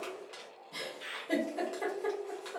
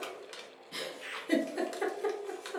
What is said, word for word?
(no speech)